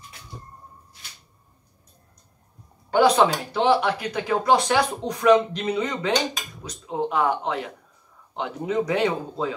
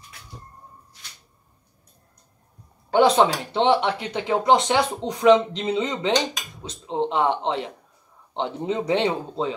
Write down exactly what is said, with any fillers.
Olha só, mesmo. Então aqui tá aqui é o processo. O frango diminuiu bem. Os, o, a, olha, ó, diminuiu bem. O, olha,